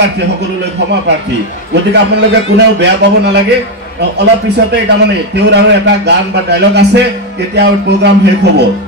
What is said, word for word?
প্ৰাৰ্থী সকলোলৈ ক্ষমা প্ৰাৰ্থী গতিকে আপোনালোকে কোনেও বেয়া পাব নালাগে অলপ পিছতে তাৰমানে তেওঁৰ আৰু এটা গান বা ডায়লগ আছে তেতিয়া প্ৰগ্ৰাম শেষ হ'ব।